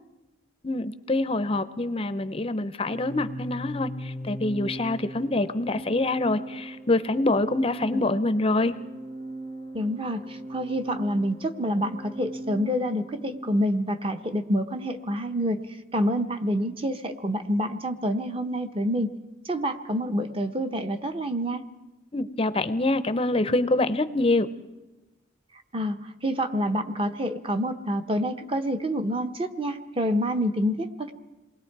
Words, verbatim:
Ừm, tuy hồi hộp nhưng mà mình nghĩ là mình phải đối mặt với nó thôi, tại vì dù sao thì vấn đề cũng đã xảy ra rồi, người phản bội cũng đã phản bội mình rồi. Đúng rồi, thôi hy vọng là mình chúc là bạn có thể sớm đưa ra được quyết định của mình và cải thiện được mối quan hệ của hai người. Cảm ơn bạn về những chia sẻ của bạn bạn trong tối ngày hôm nay với mình. Chúc bạn có một buổi tối vui vẻ và tốt lành nha. Ừm, chào bạn nha, cảm ơn lời khuyên của bạn rất nhiều. À, hy vọng là bạn có thể có một, ờ, tối nay cứ có gì cứ ngủ ngon trước nha, rồi mai mình tính tiếp, ô